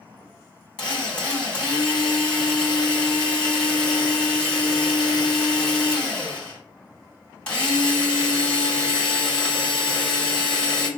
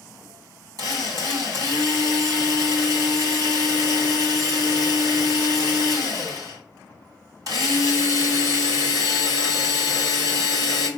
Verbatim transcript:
(no speech)